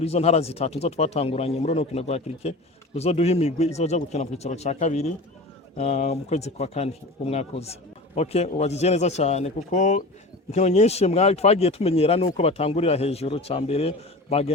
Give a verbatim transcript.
izo ntara zitatu zo twatanguranye muri no kino gwa cricket uzoduha imigwi izoja gukina ku cicaro ca kabiri uh, mu kwezi kwa kane umwakoze. Okay, ubajije neza cyane kuko inkino nyinshi mwa twagiye tumenyera nuko batangurira hejuru ca mbere